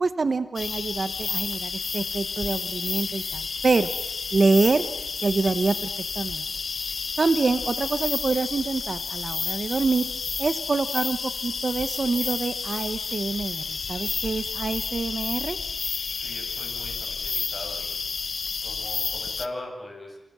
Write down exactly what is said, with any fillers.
pues también pueden ayudarte a generar este efecto de aburrimiento y tal. Pero leer te ayudaría perfectamente. También otra cosa que podrías intentar a la hora de dormir es colocar un poquito de sonido de A S M R. ¿Sabes qué es A S M R? Sí, estoy muy familiarizado. Como comentaba, pues